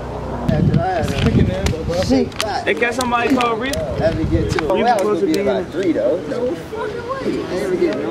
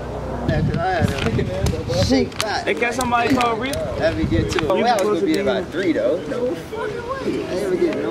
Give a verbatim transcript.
Hey, can somebody call Reed? Let me get to it. Well, I was gonna be about three though. No fucking way. I ain't ever getting